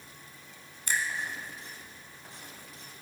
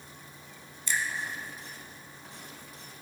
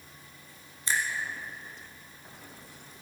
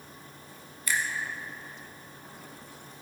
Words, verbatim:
(no speech)